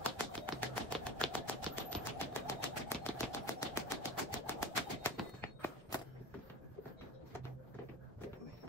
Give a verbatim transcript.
(no speech)